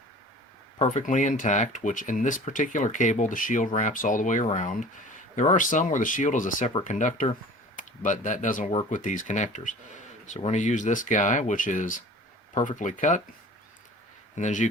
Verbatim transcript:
perfectly intact, which in this particular cable the shield wraps all the way around. There are some where the shield is a separate conductor, but that doesn't work with these connectors. So we're going to use this guy, which is perfectly cut, and as you